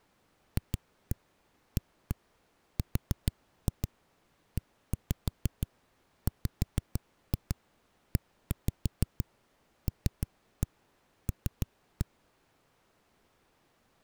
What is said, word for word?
(no speech)